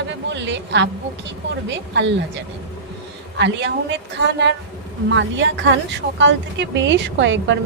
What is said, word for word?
বললে আব্বু কি করবে আল্লাহ জানেন। আলী আহমেদ খান আর মালিয়া খান সকাল থেকে বেশ কয়েকবার